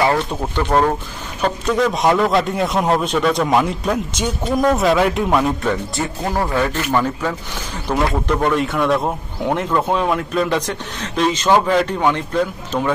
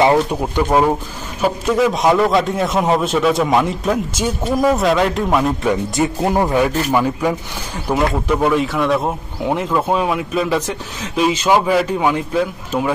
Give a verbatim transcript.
তাও তো করতে পারো। সব থেকে ভালো কাটিং এখন হবে সেটা হচ্ছে মানি প্ল্যান্ট, যে কোনো ভ্যারাইটির মানি প্ল্যান্ট, যে কোনো ভ্যারাইটির মানি প্ল্যান্ট তোমরা করতে পারো। এইখানে দেখো অনেক রকমের মানি প্ল্যান্ট আছে, তো এই সব ভ্যারাইটির মানি প্ল্যান্ট তোমরা